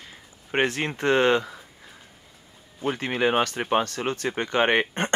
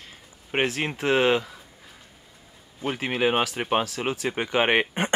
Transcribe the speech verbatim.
Prezint ultimile noastre panseluțe pe care